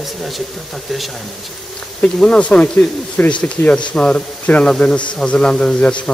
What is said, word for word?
Gerçekten takdire şayan olacak. Peki bundan sonraki süreçteki yarışmalar, planladığınız, hazırlandığınız yarışmalar